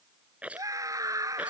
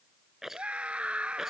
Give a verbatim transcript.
(no speech)